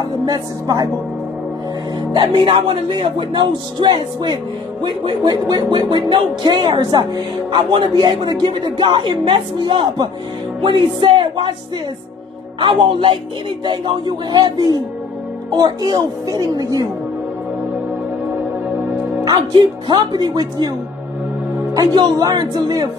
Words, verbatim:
The Message Bible. That means I want to live with no stress, with with with with, with, with, with no cares. I, I want to be able to give it to God. It messed me up when he said, watch this, I won't lay anything on you heavy or ill-fitting to you. I'll keep company with you, and you'll learn to live